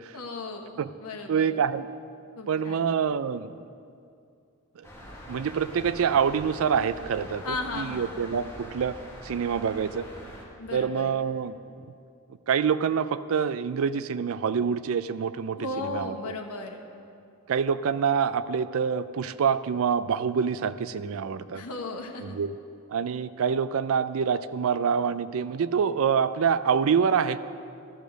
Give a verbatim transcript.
हो. तो बरोबर. एक आहे. खूप पण छान. मग म्हणजे प्रत्येकाच्या आवडीनुसार आहेत खरं तर ते, हां, हां, की हां. त्याला कुठला सिनेमा बघायचा. तर बरोबर आहे. मग काही लोकांना फक्त इंग्रजी सिनेमे, हॉलिवूडचे असे मोठे-मोठे सिनेमे हो, आवडतात. बरोबर. काही लोकांना आपल्या इथं पुष्पा किंवा बाहुबलीसारखे सिनेमे आवडतात. हो. म्हणजे आणि काही लोकांना अगदी राजकुमार राव आणि ते म्हणजे तो अ, आपल्या आवडीवर आहे.